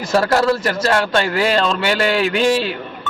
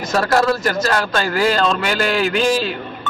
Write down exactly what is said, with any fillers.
ಸರ್ಕಾರದಲ್ಲಿ ಚರ್ಚೆ ಆಗ್ತಾ ಇದೆ, ಅವ್ರ ಮೇಲೆ ಇಡೀ